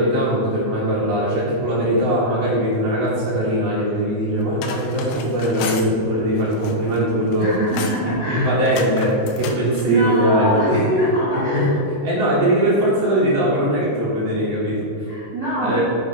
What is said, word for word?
Vergamo poter mai parlare, cioè tipo la verità, magari vedi una ragazza carina che devi dire ma è troppo bella, quello devi fare il complimento, quello patente, che bel seno, eh no, devi dire per forza la verità, ma non è che te lo puoi vedere, capito? No. Eh.